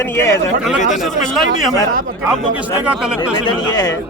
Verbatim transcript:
ये है कलेक्टर से मिलना ही नहीं हमें, आपको किस जगह कलेक्टर से मिलना है?